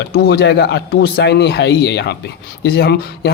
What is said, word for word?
to हो जाएगा और टू साइन ए है ही है यहाँ पे, जैसे हम यहाँ